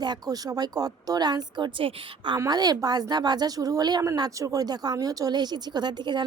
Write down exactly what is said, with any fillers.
দেখো সবাই কত ডান্স করছে। আমাদের বাজনা বাজা শুরু হলেই আমরা নাচ শুরু করি। দেখো আমিও চলে এসেছি কোথা থেকে জানো,